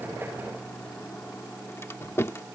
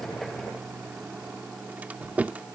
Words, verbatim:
(no speech)